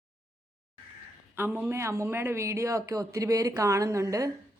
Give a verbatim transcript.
അമ്മുമ്മ അമ്മുമ്മയുടെ വീഡിയോ ഒക്കെ ഒത്തിരി പേര് കാണുന്നുണ്ട്.